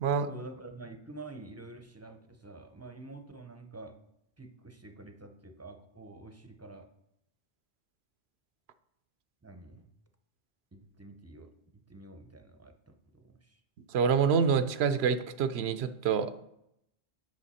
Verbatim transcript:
まそう、だからまあ行く前にいろいろ調べてさ、まあ妹をなんかピックしてくれたっていうか、あ、ここ美味しいから、何行ってみていいよ、行ってみようみたいなのがあったと思うし。じゃあ俺もロンドン近々行くときにちょっと